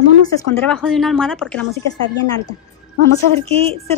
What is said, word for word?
Vámonos a esconder abajo de una almohada porque la música está bien alta. Vamos a ver qué se